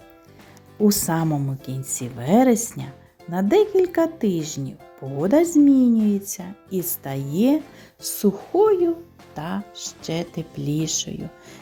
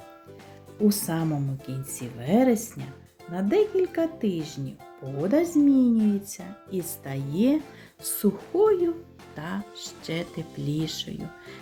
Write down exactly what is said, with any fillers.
У самому кінці вересня на декілька тижнів погода змінюється і стає сухою та ще теплішою.